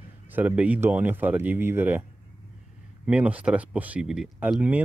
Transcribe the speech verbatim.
sarebbe idoneo fargli vivere meno stress possibili, almeno